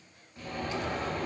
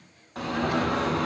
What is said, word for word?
(no speech)